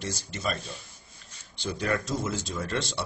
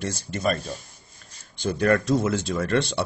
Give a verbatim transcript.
voltage divider. So there are two voltage dividers.